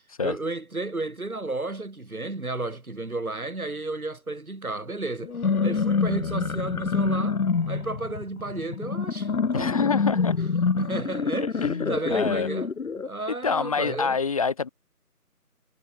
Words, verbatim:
Eu, eu, entrei, eu entrei na loja que vende, né? A loja que vende online, aí eu olhei as peças de carro, beleza. Aí fui pra rede social do meu celular, aí propaganda de palheta, eu acho. Tá vendo? É. Ah, então, mas aí, aí também